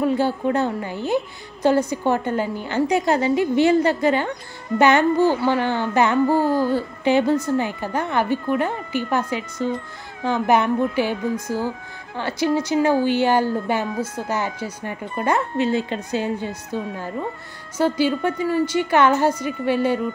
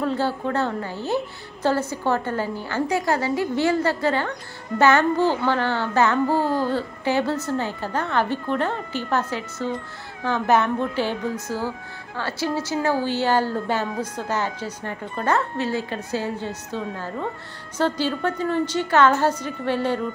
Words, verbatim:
గా కూడా ఉన్నాయి తులసి కోటలని. అంతేకాదండి వీళ్ళ దగ్గర బ్యాంబూ మన బ్యాంబూ టేబుల్స్ ఉన్నాయి కదా, అవి కూడా టీపా సెట్స్, బ్యాంబూ టేబుల్స్, చిన్న చిన్న ఉయ్యాళ్ళు బ్యాంబూస్తో తయారు చేసినట్టు కూడా వీళ్ళు ఇక్కడ సేల్ చేస్తూ ఉన్నారు. సో తిరుపతి నుంచి కాళహస్తికి వెళ్ళే రూట్